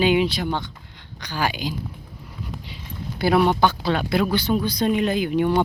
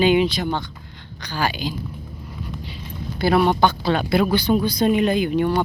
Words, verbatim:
na yun siya makakain. Pero mapakla. Pero gustong gusto nila yun. Yung